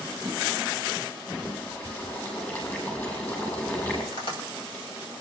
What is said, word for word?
(no speech)